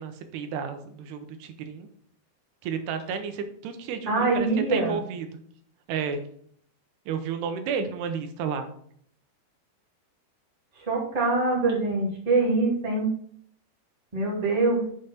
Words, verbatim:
na C P I da, do jogo do Tigrinho. Que ele tá até nisso, tudo que é de ruim parece que ele tá Aí, envolvido. É, eu vi o nome dele numa lista lá. chocada, gente. Que isso, hein? Meu Deus.